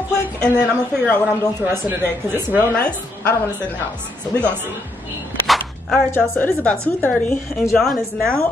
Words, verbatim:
quick, and then I'm gonna figure out what I'm doing for the rest of the day because it's real nice. I don't want to sit in the house, so we're gonna see. All right, y'all, so it is about two thirty and John is now